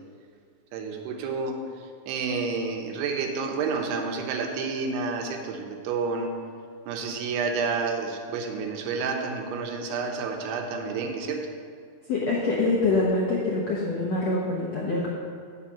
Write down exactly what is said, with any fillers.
O sea, yo escucho eh, reggaetón, bueno, o sea, música latina, cierto, reggaetón. No sé si allá, pues en Venezuela también conocen salsa, bachata, merengue, ¿cierto? Sí, es que literalmente creo que soy una rocola italiana.